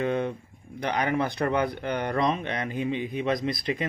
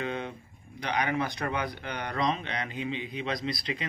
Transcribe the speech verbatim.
uh, the Iron Master was uh, wrong and he he was mistaken